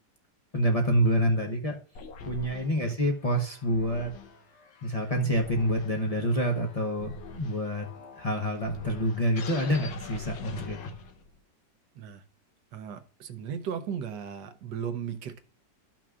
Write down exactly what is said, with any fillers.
Pendapatan bulanan tadi, Kak, punya ini nggak sih pos buat misalkan siapin buat dana darurat atau buat hal-hal tak terduga gitu ada nggak sisa untuk itu? Nah, eee, sebenarnya itu aku nggak belum mikir